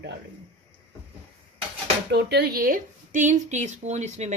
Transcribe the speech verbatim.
डाल रही हूँ। तो टोटल ये तीन टीस्पून इसमें